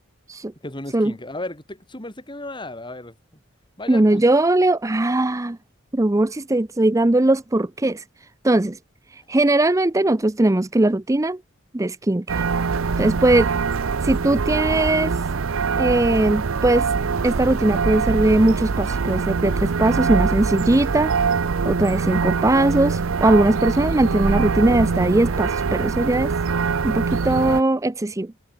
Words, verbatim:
Su- ¿Qué es un Son, skin? A ver, usted, su merced, ¿qué me va a dar? A ver, vaya al bueno, punto. yo le... Ah, pero Morchi, estoy, estoy dando los porqués. Entonces, generalmente nosotros tenemos que la rutina de skincare. Entonces, pues, si tú tienes, eh, pues, esta rutina puede ser de muchos pasos. Puede ser de tres pasos, una sencillita, otra de cinco pasos. O algunas personas mantienen una rutina de hasta diez pasos, pero eso ya es un poquito excesivo.